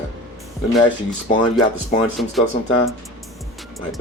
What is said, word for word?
Let me ask you, you sponge, you have to sponge some stuff sometime? Like